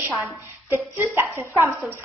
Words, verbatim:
的资散存 from